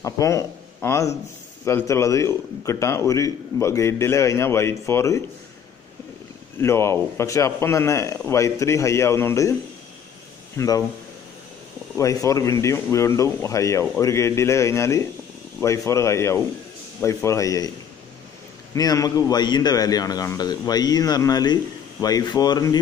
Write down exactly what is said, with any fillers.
അപ്പോൾ ആ സ്ഥലത്തുള്ളത് കിട്ടാൻ ഒരു ഗേറ്റ് ഡിലേ കഴിഞ്ഞാൽ വൈറ്റ് ഫോർ ലോ ആവും. പക്ഷെ അപ്പം തന്നെ വൈ ത്രീ ഹൈ ആവുന്നതുകൊണ്ട് എന്താവും, വൈ ഫോർ വീണ്ടും വീണ്ടും ഹൈ ആവും. ഒരു ഗേറ്റ് ഡിലേ കഴിഞ്ഞാൽ വൈ ഫോർ ഹൈ ആവും. വൈ ഫോർ ഹൈ ആയി. ഇനി നമുക്ക് വൈൻ്റെ വാല്യൂ ആണ് കാണേണ്ടത്. വൈ എന്ന് പറഞ്ഞാൽ വൈ ഫോറിൻ്റെയും